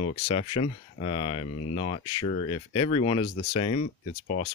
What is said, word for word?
no exception. Uh, I'm not sure if everyone is the same. It's possible